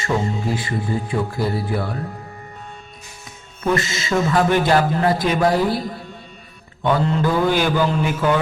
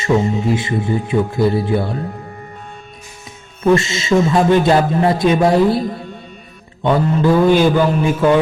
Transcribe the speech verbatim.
সঙ্গী শুধু চোখের জল। পোষ্যভাবে যাবনা চেবাই, অন্ধ এবং নিকট